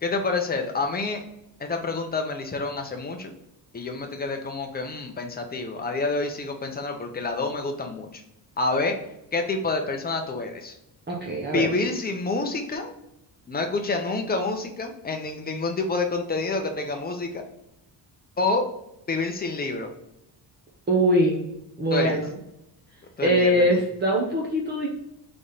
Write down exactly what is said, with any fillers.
¿Qué te parece esto? A mí esta pregunta me la hicieron hace mucho y yo me quedé como que mm, pensativo. A día de hoy sigo pensando porque las dos me gustan mucho. A ver, ¿qué tipo de persona tú eres? Ok, a ver. ¿Vivir sin música? ¿No escuchar nunca música? ¿En ni- ningún tipo de contenido que tenga música? ¿O vivir sin libro? Uy, Tú bueno. eres, tú entiendes. Eh, está un poquito difícil.